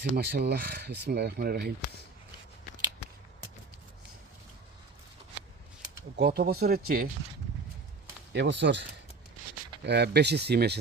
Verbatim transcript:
মাশাআল্লাহ, বিসমিল্লাহির রহমানির রহিম। গত বছরের চেয়ে এবছর বেশি সিম এসেছে।